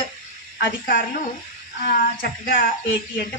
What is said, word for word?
అధికారులు చక్కగా ఏంటి అంటే